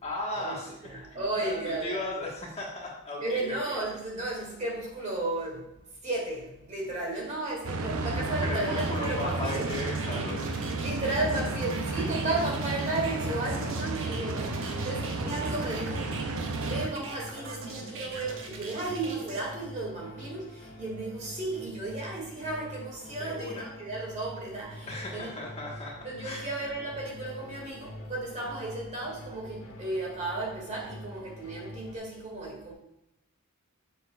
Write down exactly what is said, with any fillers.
Ah, sí. Oiga. Dios. Okay, no, okay. no, eso es Crepúsculo siete, literal. Yo no, es que la casa de la literal es así. Sí, total, vamos a ver la que se va a decir una mierda. Entonces, algo de no, así, así, ay, cuidado de los vampiros. Y él me dijo, sí, y yo dije, ay, sí, ay, qué emoción, de una idea de los hombres, ¿verdad? Entonces yo fui a ver la película con mi amigo, cuando estábamos ahí sentados, como que eh, acababa de empezar y como que tenía un tinte así como de